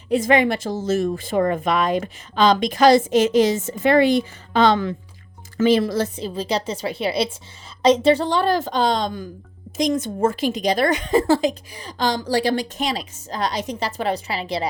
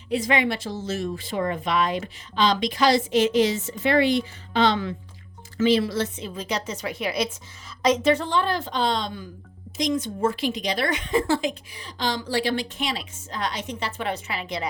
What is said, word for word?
is very much a Lou sort of vibe, um, because it is very, um, I mean, let's see, we got this right here. It's, I, there's a lot of, um, things working together, like, um, like a mechanics. Uh, I think that's what I was trying to get at.